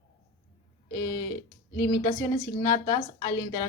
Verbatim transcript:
eh, limitaciones innatas al interactuar